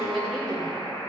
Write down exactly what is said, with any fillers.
begitu